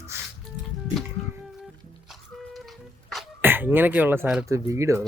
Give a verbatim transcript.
ഇങ്ങനെയൊക്കെയുള്ള സ്ഥലത്ത് വീട്